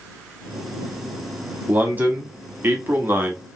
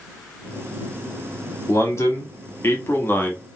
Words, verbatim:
London, April ninth,